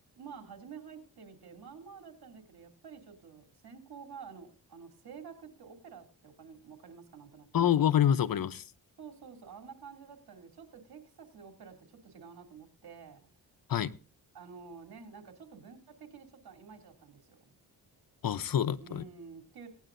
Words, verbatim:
まあ初め入ってみてまあまあだったんだけど、やっぱりちょっと専攻があの、あの声楽ってオペラってお金わかりますか、なんとなく。ああ、わかります、わかります。そうそうそう、あんな感じだったんで、ちょっとテキサスでオペラってちょっと違うなと思って、はい。あのね、なんかちょっと文化的にちょっといまいちだったんですよ。あ、そうだったね。うん、っていう